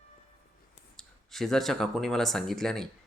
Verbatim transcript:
शेजारच्या काकूने मला सांगितल्याने